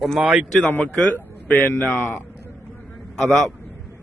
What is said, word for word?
ഒന്നായിട്ട് നമുക്ക് പിന്നെ അതാ